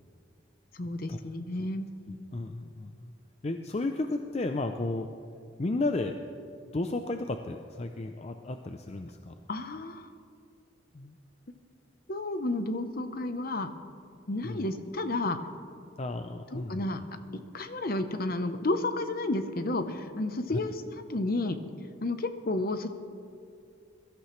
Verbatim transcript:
そうですね。うんうんうん。え、そういう曲って、まあ、こう、みんなで同窓会とかって最近ああったりするんですか？ああ、東部の同窓会はなうん。いです。ただ、ああ、どうん。うかな、あ、いっかいぐらいは行ったかな。あの、同窓会じゃないんですけど、あの、卒はい。業した後に、あの、結構そ